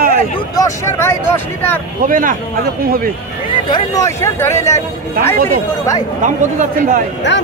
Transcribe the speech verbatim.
দুধ দশ শের ভাই, দশ লিটার হবে না, আজ কম হবে, ধরে নয় শের ধরে নেন। দাম কত ভাই? দাম কত যাচ্ছেন ভাই?